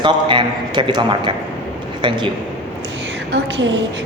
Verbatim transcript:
stock and capital market. Thank you. Okay,